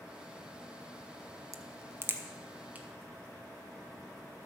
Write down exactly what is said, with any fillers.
(no speech)